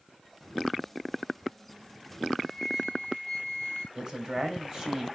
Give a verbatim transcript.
It's a dreaded sheep.